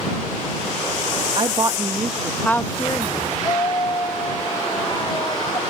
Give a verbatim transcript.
I bought you used for cow steering.